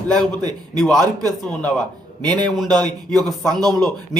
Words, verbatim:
లేకపోతే నీవు ఆరిపేస్తూ ఉన్నావా? నేనే ఉండాలి ఈ యొక్క సంఘంలో,